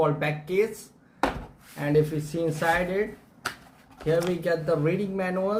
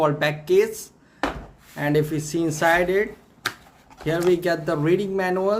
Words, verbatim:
our back case, and if we see inside it, here we get the reading manual.